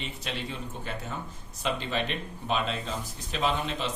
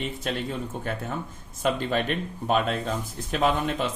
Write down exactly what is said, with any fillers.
एक चलेगी और उनको कहते हैं हम सब डिवाइडेड बार डायग्राम्स। इसके बाद हमने